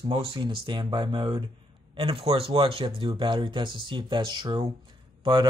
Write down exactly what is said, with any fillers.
mostly in the standby mode. And of course, we'll actually have to do a battery test to see if that's true. But